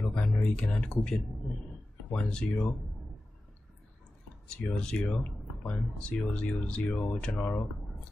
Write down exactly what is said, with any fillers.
binary ကဏ္ဍတစ်ခုဖြစ် one zero zero zero one zero zero zero ကိုကျွန်တော်တို့